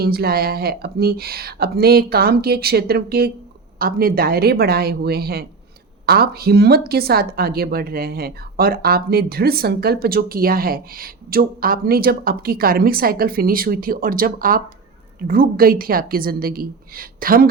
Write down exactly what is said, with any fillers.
change लाया है, अपनी अपने काम के क्षेत्र के आपने दायरे बढ़ाए हुए हैं, आप हिम्मत के साथ आगे बढ़ रहे हैं और आपने दृढ़ संकल्प जो किया है, जो आपने जब आपकी कार्मिक साइकिल फिनिश हुई थी और जब आप रुक गई थी आपकी ज़िंदगी, थम